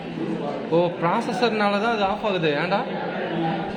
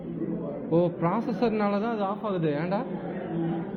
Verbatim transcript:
ஓ ப்ராசஸர்னால தான் அது ஆஃப் ஆகுது. ஏன்டா?